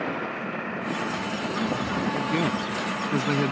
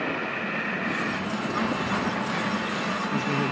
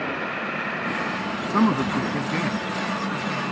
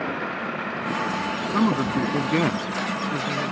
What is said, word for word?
Oh, that's a good game. Sounds like a